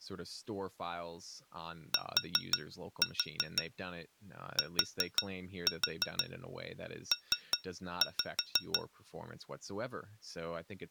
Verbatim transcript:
sort of store files on uh, the user's local machine, and they've done it, uh, at least they claim here that they've done it in a way that is does not affect your performance whatsoever. So I think it's